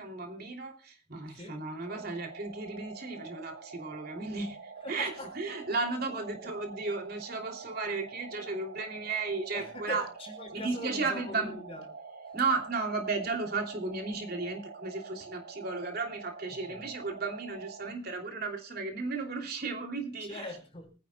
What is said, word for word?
un bambino, ma è stata una cosa, cioè, più che ripetizioni facevo da psicologa, quindi l'anno dopo ho detto, oddio, non ce la posso fare perché io già ho i problemi miei, cioè, quella, mi dispiaceva per il bambino. No, no, vabbè, già lo faccio con i miei amici, praticamente è come se fossi una psicologa, però mi fa piacere. Invece col bambino, giustamente, era pure una persona che nemmeno conoscevo, quindi certo.